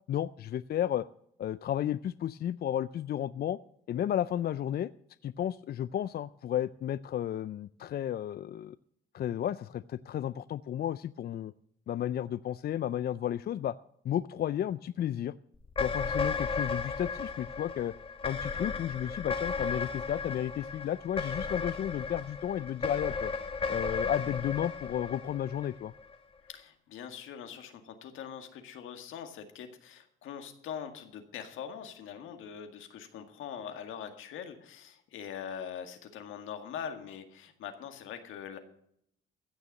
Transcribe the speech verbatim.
non, je vais faire, heu heu, travailler le plus possible pour avoir le plus de rendement et même à la fin de ma journée, ce qui pense je pense, hein, pourrait être mettre, hem, très, heu, très ouais, ça serait peut-être très important pour moi aussi, pour mon ma manière de penser, ma manière de voir les choses, bah, m'octroyer un petit plaisir. Pas forcément quelque chose de gustatif, mais tu vois, que un petit truc où je me dis: «Bah, tiens, tu as mérité ça, tu as mérité ci». Là, tu vois, j'ai juste l'impression de perdre du temps et de me dire: «Allez hop, heu, hâte d'être demain pour, heu, reprendre ma journée», tu vois? Bien sûr, bien sûr, je comprends totalement ce que tu ressens, cette quête constante de performance finalement, de, de ce que je comprends à l'heure actuelle. Et euh, c'est totalement normal, mais maintenant c'est vrai que